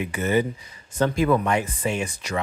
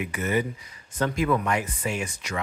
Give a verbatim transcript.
good. Some people might say it's dry.